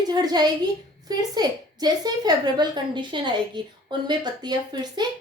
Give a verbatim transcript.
झड़ जाएगी, फिर से जैसे ही फेवरेबल कंडीशन आएगी उनमें पत्तियां फिर से